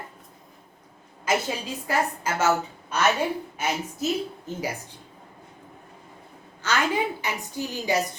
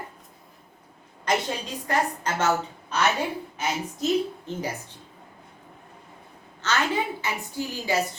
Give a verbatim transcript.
I shall discuss about iron and steel industry. Iron and steel industry